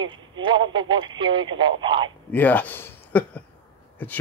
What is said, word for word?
is one of the worst series of all time. Yes.